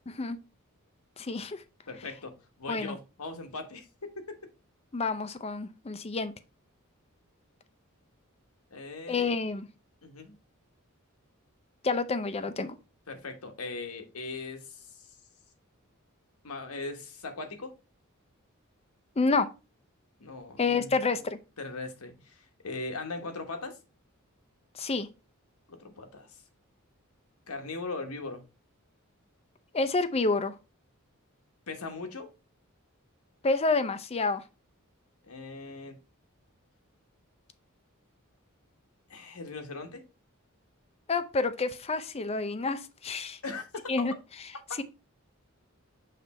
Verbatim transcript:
Ujú. Sí. Perfecto, voy Bueno, yo. Vamos empate. vamos con el siguiente. Eh, Eh, ujú, ya lo tengo, ya lo tengo. perfecto. Eh, ¿es, ma- es acuático? No, No, es mm, terrestre. terrestre. Eh, ¿anda en cuatro patas? Sí, Cuatro patas. ¿Carnívoro o herbívoro? es herbívoro. ¿Pesa mucho? Pesa demasiado. Eh, ¿es rinoceronte? Ah, pero qué fácil lo adivinaste. Sí, sí,